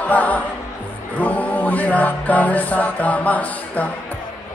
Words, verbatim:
Ruhira Karsata Masta